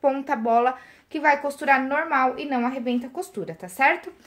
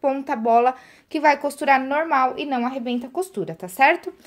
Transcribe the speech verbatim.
ponta bola, que vai costurar normal e não arrebenta a costura, tá certo?